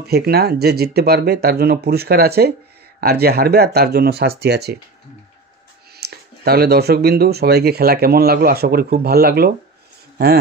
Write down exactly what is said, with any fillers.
Fake না, যে জিততে পারবে তার জন্য পুরস্কার আছে, আর যে হারবে আর তার জন্য শাস্তি আছে। তাহলে দর্শকবিন্দু সবাইকে খেলা কেমন লাগলো? আশা করি খুব ভালো লাগলো। হ্যাঁ,